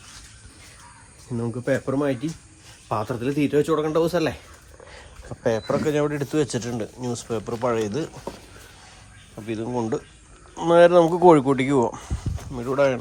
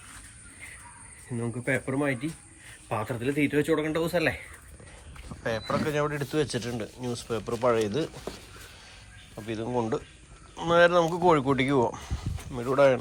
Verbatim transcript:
നമുക്ക് പേപ്പർ മാറ്റി പാത്രത്തിൽ തീറ്റ വെച്ച് കൊടുക്കേണ്ട ദിവസമല്ലേ. പേപ്പറൊക്കെ ഞാൻ ഇവിടെ എടുത്ത് വെച്ചിട്ടുണ്ട്, ന്യൂസ് പേപ്പർ പഴയത്. അപ്പോൾ ഇതും കൊണ്ട് നേരെ നമുക്ക് കോഴിക്കോട്ടേക്ക് പോവാം. ഇവിടെ